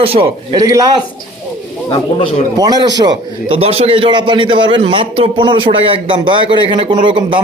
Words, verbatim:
পনেরোশো, এটা কি লাস্ট? পনেরোশো। তো দর্শক এই জোড়া আপনারা নিতে পারবেন মাত্র পনেরোশো টাকা একদম। দয়া করে এখানে কোনো রকম দাম